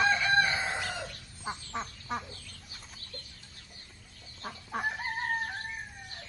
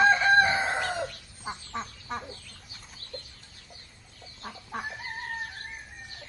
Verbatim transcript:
(no speech)